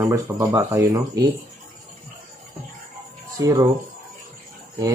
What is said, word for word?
numbers pababa tayo, no? eight, zero,